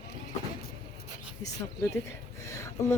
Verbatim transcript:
hesapladık. Allah